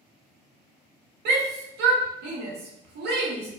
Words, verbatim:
Mister Penis, please